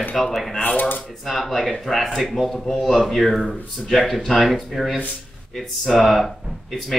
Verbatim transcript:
It felt like an hour. It's not like a drastic multiple of your subjective time experience. It's uh, it's